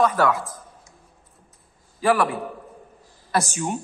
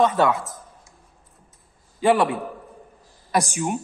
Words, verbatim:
واحدة واحدة. يلا بينا. assume